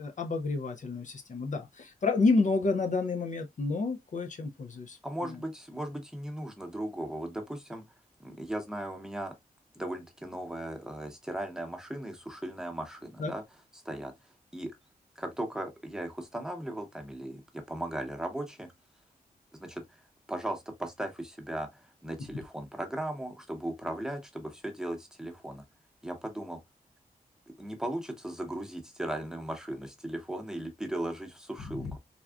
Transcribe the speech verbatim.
Э, обогревательную систему, да. Пра немного на данный момент, но кое-чем пользуюсь. А может Да. быть, может быть и не нужно другого. Вот, допустим, м, я знаю, у меня довольно-таки новая э, стиральная машина и сушильная машина, Так. да, стоят. И как только я их устанавливал там или мне помогали рабочие, значит, пожалуйста, поставь у себя на Мгм. телефон программу, чтобы управлять, чтобы все делать с телефона. Я подумал, не получится загрузить стиральную машину с телефона или переложить в сушилку.